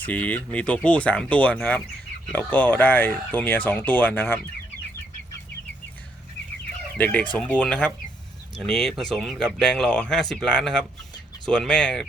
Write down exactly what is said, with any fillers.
สีมีตัวผู้สามตัวนะครับแล้วก็ได้ตัวเมียสองตัวนะครับเด็กๆสมบูรณ์นะครับอันนี้ผสมกับแดงหล่อห้าสิบล้านนะครับส่วนแม่